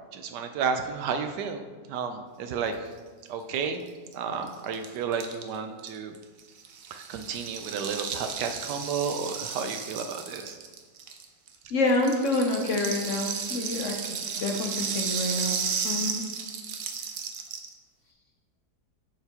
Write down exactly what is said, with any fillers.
Just wanted to ask you how you feel. Um, is it like okay? Uh, are you feel like you want to continue with a little podcast combo, or how you feel about this? Yeah, I'm feeling okay right now. We can, I can definitely continue right now. Mm-hmm.